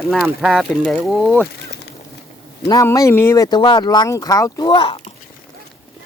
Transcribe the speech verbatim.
น้ำท่าเป็นไงโอ้ยน้ำไม่มีเว้ยแต่ว่าลังขาวจั๊ว